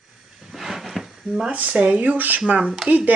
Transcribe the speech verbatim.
Mateusz, mam ideę.